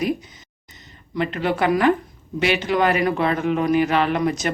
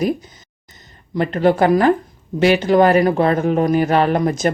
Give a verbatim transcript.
మట్టిలో కన్నా బేటలు వారిన గోడల్లోని రాళ్ల మధ్య